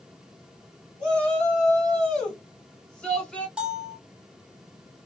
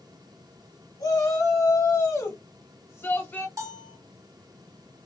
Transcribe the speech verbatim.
Woo! So good.